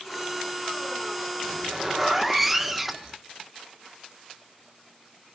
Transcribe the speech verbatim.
(no speech)